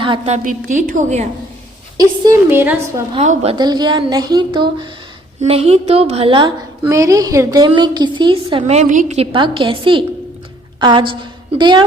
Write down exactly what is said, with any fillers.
खाता विपरीत हो गया। इससे मेरा स्वभाव बदल गया। नहीं तो नहीं तो भला मेरे हृदय में किसी समय भी कृपा कैसी। आज दया